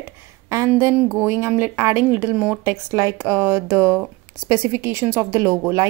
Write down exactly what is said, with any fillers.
and then going I'm adding little more text like uh, the specifications of the logo, like